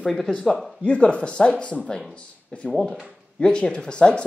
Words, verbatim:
free, because you've got, you've got to forsake some things if you want it. You actually have to forsake some